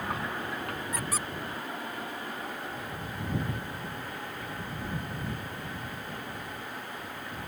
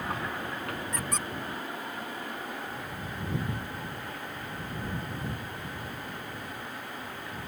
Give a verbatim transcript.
(no speech)